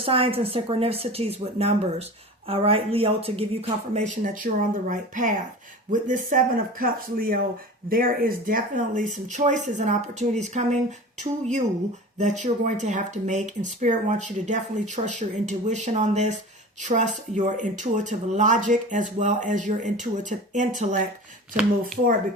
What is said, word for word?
signs and synchronicities with numbers. All right, Leo, to give you confirmation that you're on the right path. With this Seven of Cups, Leo, there is definitely some choices and opportunities coming to you that you're going to have to make. And Spirit wants you to definitely trust your intuition on this. Trust your intuitive logic as well as your intuitive intellect to move forward.